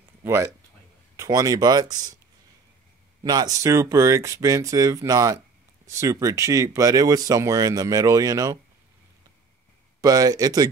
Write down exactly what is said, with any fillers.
what, twenty bucks? Not super expensive, not super cheap, but it was somewhere in the middle, you know? But it's a